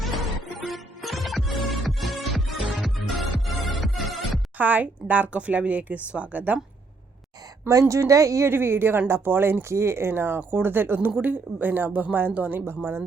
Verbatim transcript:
Hi, dark of ലവിലേക്ക് സ്വാഗതം. മഞ്ജുവിൻ്റെ ഈ ഒരു വീഡിയോ കണ്ടപ്പോൾ എനിക്ക് പിന്നെ കൂടുതൽ ഒന്നും കൂടി പിന്നെ ബഹുമാനം തോന്നി ബഹുമാനം